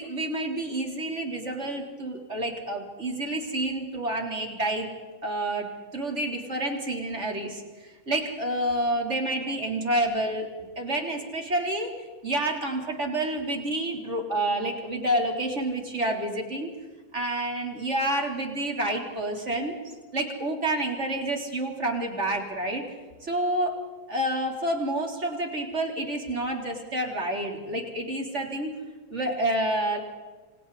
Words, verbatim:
we might be easily visible to like uh, easily seen through our naked eye uh, through the different sceneries, like uh, they might be enjoyable when especially you are comfortable with the ro- uh, like with the location which you are visiting, and you are with the right person, like who can encourages you from the back, right? So uh, for most of the people it is not just a ride, like it is the thing wh- uh,